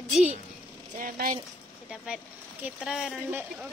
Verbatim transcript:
G ചേട്ടൻ ചിറ്റപ്പൻ ഇത്ര പേരുണ്ട്.